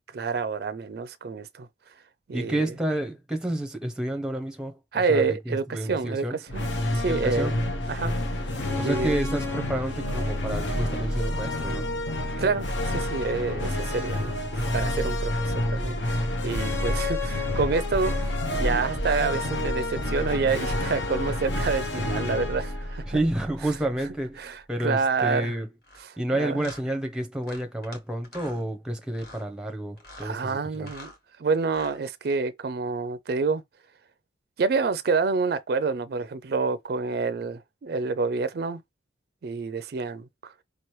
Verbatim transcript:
Claro, ahora menos con esto. ¿Y qué Eh, está, qué estás es- estudiando ahora mismo? O ah, sea, ¿de eh, qué es tu educación, investigación? educación. Sí, eh, ¿Educación? ajá. O sea que estás Y preparándote como para después también ser un maestro, ¿no? claro, sí, sí, eh, eso sería para ser un profesor también. Y pues con esto ya hasta a veces me decepciono ya y está como cerca del final, la verdad. Sí, justamente, pero Claro, este, ¿y no hay ya. alguna señal de que esto vaya a acabar pronto o crees que dé para largo toda esta Ah, situación? no. Bueno, es que como te digo, ya habíamos quedado en un acuerdo, ¿no? Por ejemplo, con el, el gobierno y decían.